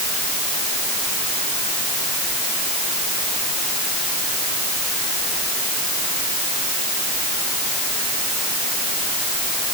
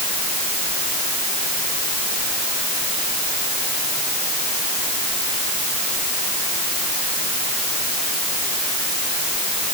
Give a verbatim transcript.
(no speech)